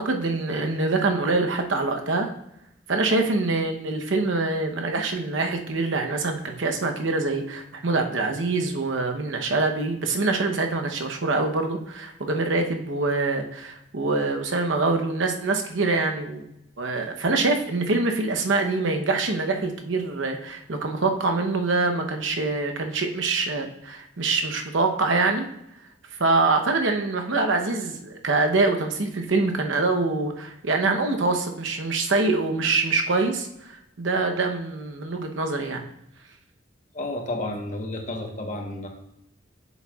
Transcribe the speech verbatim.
أعتقد إن إن ده كان قليل حتى على وقتها. فأنا شايف إن إن الفيلم ما نجحش النجاح الكبير، يعني مثلا كان في أسماء كبيرة زي محمود عبد العزيز ومنى شلبي، بس منى شلبي ساعتها ما كانتش مشهورة أوي برضه، وجميل راتب و و- وسامي مغاوري وناس ناس كتيرة يعني. و- فأنا شايف إن فيلم فيه الأسماء دي ما ينجحش النجاح الكبير اللي كان متوقع منه. ده ما كانش كان شيء مش مش مش متوقع يعني. فاعتقد يعني ان محمود عبد العزيز كاداء وتمثيل في الفيلم كان اداؤه يعني هنقول متوسط، مش مش سيء ومش مش كويس. ده ده من من وجهة نظري يعني. اه طبعا وجهة نظر طبعا.